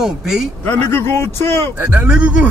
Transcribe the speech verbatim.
on, Pete. That nigga gonna tell. That, that nigga gonna